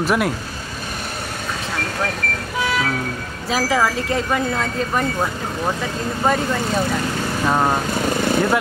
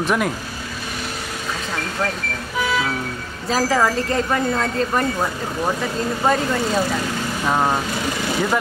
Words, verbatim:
हुन्छ नि जनताहरूले केही पनि नदिए पनि भोट भोट त दिनु पर्यो नि एउटा